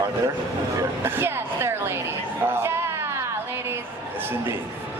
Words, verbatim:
Are there? Yes, there are ladies. Uh, yeah, ladies. Yes, indeed.